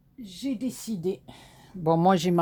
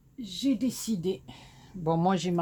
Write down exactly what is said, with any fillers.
J'ai décidé, bon moi j'ai ma